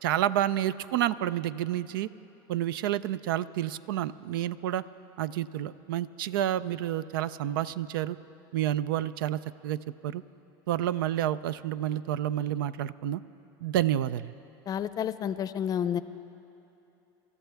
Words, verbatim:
చాలా బా నేర్చుకున్నాను కూడా మీ దగ్గర నుంచి. కొన్ని విషయాలైతే నేను చాలా తెలుసుకున్నాను. నేను కూడా నా జీవితంలో. మంచిగా మీరు చాలా సంభాషించారు. మీ అనుభవాలు చాలా చక్కగా చెప్పారు. త్వరలో మళ్ళీ అవకాశం ఉంటే మళ్ళీ త్వరలో మళ్ళీ మాట్లాడుకుందాం. ధన్యవాదాలు. చాలా చాలా సంతోషంగా ఉందండి.